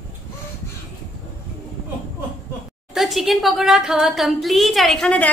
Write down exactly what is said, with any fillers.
তো চিকেন পকোড়া খাওয়া কমপ্লিট। আর এখানে